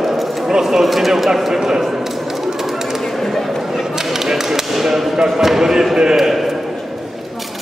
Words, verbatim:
Просто оцінив так приблизно. Як має горіти